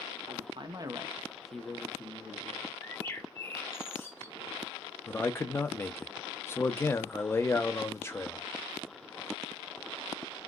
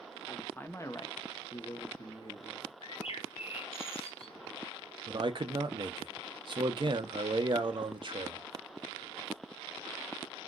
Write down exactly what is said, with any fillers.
I can find my right. He's over to me as well. But I could not make it. So again, I lay out on the trail.